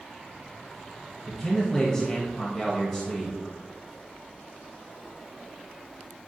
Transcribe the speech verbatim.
And Kenneth laid his hand upon Galliard's sleeve.